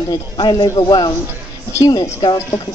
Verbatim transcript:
I'm overwhelmed. A few minutes ago I was talking